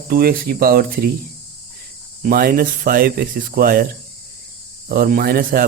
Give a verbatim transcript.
to x की power three minus five x square और minus है